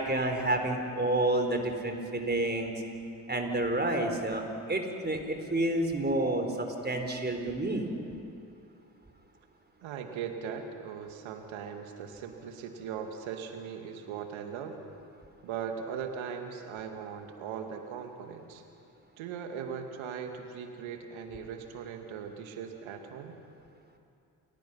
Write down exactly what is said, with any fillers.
uh, having all the different fillings and the rice, uh, it it feels more substantial to me. I get that. Uh, sometimes the simplicity of sashimi is what I love, but other times I want all the components. Do you ever try to recreate any restaurant uh, dishes at home?